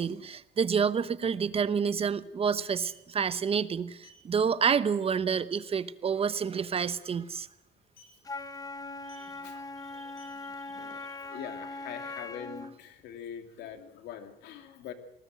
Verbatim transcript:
The geographical determinism was fas- fascinating, though I do wonder if it oversimplifies things. Yeah, I haven't read that one, but